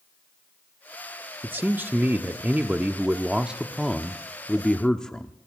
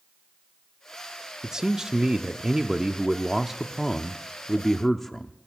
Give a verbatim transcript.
It seems to me that anybody who had lost a pawn would be heard from.